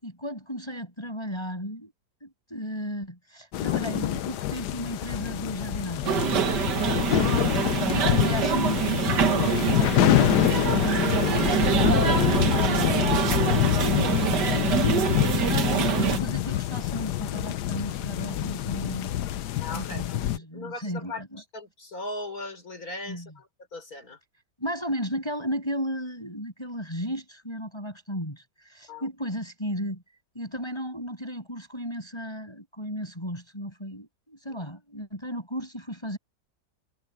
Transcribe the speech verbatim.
E quando comecei a trabalhar, eh, trabalhei muito tempo numa empresa de jardinagem. E acho Não gostas da parte de gestão de pessoas, de liderança, não é a tua cena? Mais ou menos, naquele, naquele, naquele registro eu não estava a gostar muito. Ah. E depois a seguir, eu também não, não tirei o curso com, imensa, com imenso gosto, não foi, sei lá, entrei no curso e fui fazer